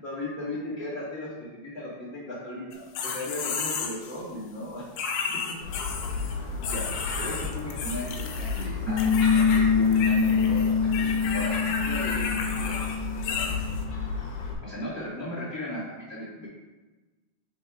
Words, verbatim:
También, también te quejas de los que te quitan la tienda en gasolina. Pues haría lo mismo con los zombies, ¿no? Claro, pero eso tú mencionaste o sea, no, te, no me refiero a la capital de